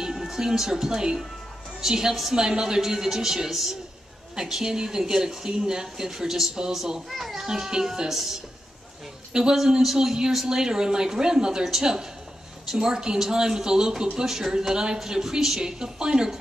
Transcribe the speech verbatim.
and cleans her plate. She helps my mother do the dishes. I can't even get a clean napkin for disposal. I hate this. It wasn't until years later when my grandmother took to marking time with the local butcher that I could appreciate the finer